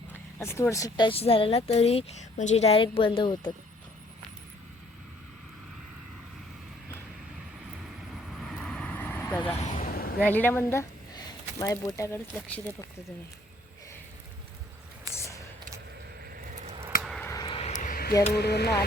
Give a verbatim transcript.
असं थोडंसं टच झालं ना तरी म्हणजे डायरेक्ट बंद होतात. बघा झाली ना बंद. माझ्या बोटाकडेच लक्ष द्या फक्त तुम्ही. या रोडवरनं